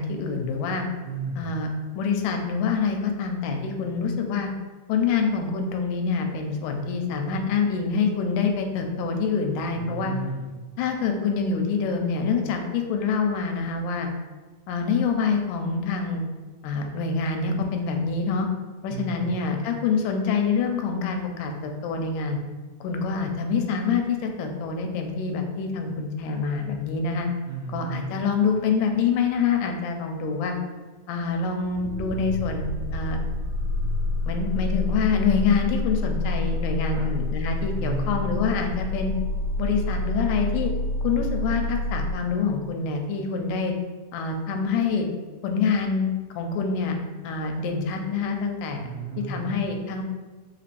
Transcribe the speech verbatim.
ที่อื่นหรือว่าอ่าบริษัทหรือว่าอะไรก็ตามแต่ที่คุณรู้สึกว่าผลงานของคุณตรงนี้เนี่ยเป็นส่วนที่สามารถอ้างอิงให้คุณได้ไปเติบโตที่อื่นได้เพราะว่าถ้าเกิดคุณยังอยู่ที่เดิมเนี่ยเนื่องจากที่คุณเล่ามานะคะว่าอ่านโยบายของทางอ่าหน่วยงานเนี่ยก็เป็นแบบนี้เนาะเพราะฉะนั้นเนี่ยถ้าคุณสนใจในเรื่องของการโอกาสเติบโตในงานคุณก็อาจจะไม่สามารถที่จะเติบโตได้เต็มที่แบบที่ทางคุณแชร์มาแบบนี้นะคะ ก็อาจจะลองดูเป็นแบบนี้ไหมนะคะอาจจะลองดูว่าอ่าลองดูในส่วนอ่าเหมือนหมายถึงว่าหน่วยงานที่คุณสนใจหน่วยงานอื่นนะคะที่เกี่ยวข้องหรือว่าอาจจะเป็นบริษัทหรืออะไรที่คุณรู้สึกว่าทักษะความรู้ของคุณเนี่ยที่คุณได้อ่าทำให้ผลงานของคุณเนี่ยอ่าเด่นชัดนะคะตั้งแต่ที่ทำให้ทั้ง